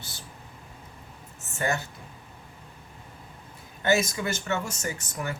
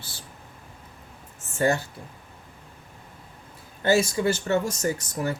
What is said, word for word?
certo? É isso que eu vejo para você que se conectou.